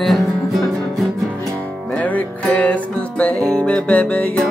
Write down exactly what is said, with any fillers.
Merry Christmas, baby, baby,